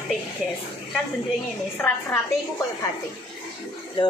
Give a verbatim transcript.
batik, guys. Kan bentuknya ini serat-seratnya itu kayak batik. Loh.